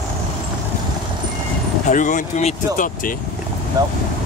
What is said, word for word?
Are you going to meet Totti? No.